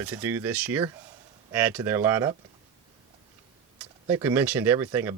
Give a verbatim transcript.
to do this year, add to their lineup. I think we mentioned everything about